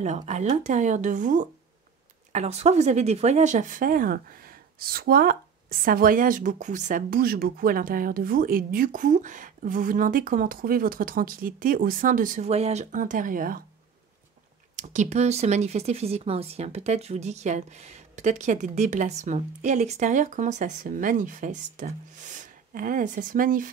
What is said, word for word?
Alors, à l'intérieur de vous, alors soit vous avez des voyages à faire, soit ça voyage beaucoup, ça bouge beaucoup à l'intérieur de vous et du coup, vous vous demandez comment trouver votre tranquillité au sein de ce voyage intérieur qui peut se manifester physiquement aussi. Hein. Peut-être, je vous dis qu'il y a, peut-être qu'il y a des déplacements. Et à l'extérieur, comment ça se manifeste? Ah, ça se manifeste